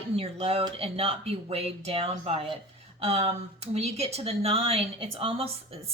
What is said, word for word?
lighten your load and not be weighed down by it. Um, when you get to the nine, it's almost